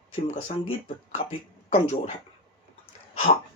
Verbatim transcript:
Film का संगीत काफ़ी कमज़ोर है। हाँ,